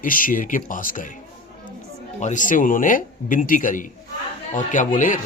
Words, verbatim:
इस शेर के पास गए और इससे उन्होंने विनती करी और क्या बोले,